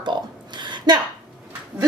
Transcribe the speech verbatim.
ball. Now,